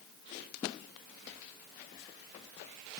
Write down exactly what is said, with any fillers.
(no speech)